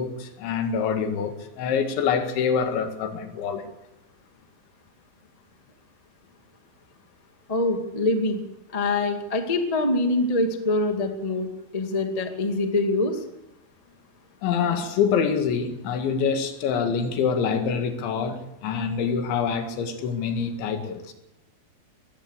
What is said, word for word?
books and audiobooks. Uh, it's a lifesaver uh, for my wallet. Oh, Libby. I, I keep uh, meaning to explore that more. Is it uh, easy to use? Uh, super easy. Uh, you just uh, link your library card and you have access to many titles.